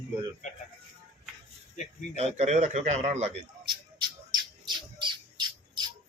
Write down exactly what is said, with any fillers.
ਕਰਿਓ ਰੱਖਿਓ ਕੈਮਰਾ ਲੱਗੇ